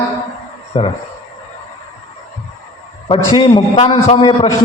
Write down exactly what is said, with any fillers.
સરસ. પછી મુક્તાનંદ સ્વામીએ પ્રશ્ન